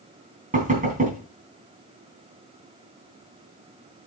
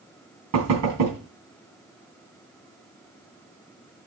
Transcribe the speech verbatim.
(no speech)